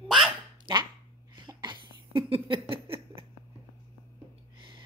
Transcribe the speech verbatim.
Đã.